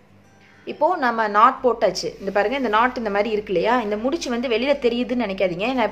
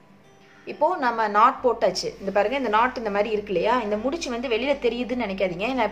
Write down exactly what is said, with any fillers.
இப்போது நம்ம நாட் போட்டாச்சு. இந்த பாருங்கள், இந்த நாட் இந்த மாதிரி இருக்கு இல்லையா, இந்த முடிச்சு வந்து வெளியில் தெரியுதுன்னு நினைக்காதீங்க.